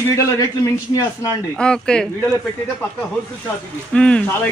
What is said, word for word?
వీడియోలో రేట్లు మెన్షన్ చేస్తున్నా అండి. వీడియోలో పెట్టేదే పక్కా హోల్సేల్ షాప్ ఇది. చాలా